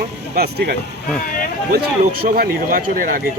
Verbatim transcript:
বাস ঠিক আছে। বলছি লোকসভা নির্বাচনের আগে